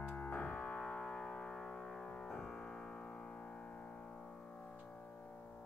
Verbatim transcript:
(no speech)